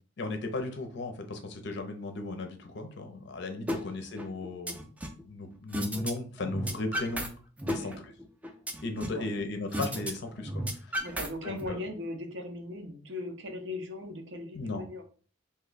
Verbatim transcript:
Et on n'était pas du tout au courant, en fait, parce qu'on s'était jamais demandé où on habite ou quoi, tu vois? À la limite, on connaissait nos nos nos noms, enfin nos vrais prénoms, mais sans plus. Et notre et et notre âge, mais sans plus, quoi. D'accord, donc Donc heu moyen de déterminer de quelle région ou de quelle ville tu Non. venir.